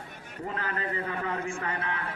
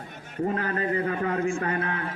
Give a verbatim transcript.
Una negara Parwintana